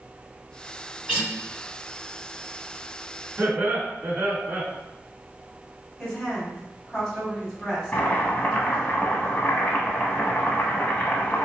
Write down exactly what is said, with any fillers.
His hand crossed over his breast.